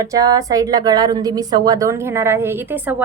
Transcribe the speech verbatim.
च्या साईडला गळा रुंदी मी सव्वा दोन घेणार आहे. इथे सव्वा